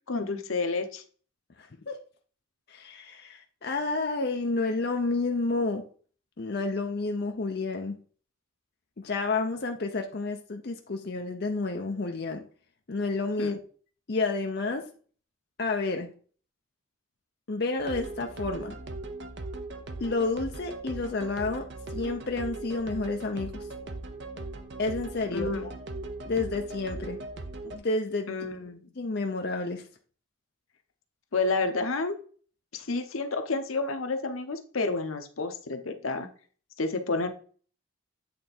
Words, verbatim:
con dulce de leche. Ay, no es lo mismo, no es lo mismo, Julián. Ya vamos a empezar con estas discusiones de nuevo, Julián. No es lo mismo. Y además, a ver, véalo de esta forma. Lo dulce y lo salado siempre han sido mejores amigos. Es en serio, Mm, desde siempre, desde tiempos mm, inmemorables. Pues la verdad, sí siento que han sido mejores amigos, pero en los postres, ¿verdad? Usted se pone